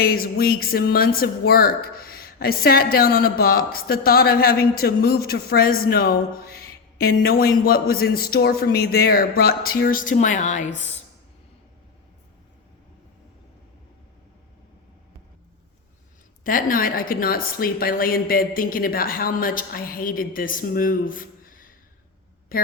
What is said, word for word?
days, weeks, and months of work, I sat down on a box. The thought of having to move to Fresno and knowing what was in store for me there brought tears to my eyes. That night, I could not sleep. I lay in bed thinking about how much I hated this move.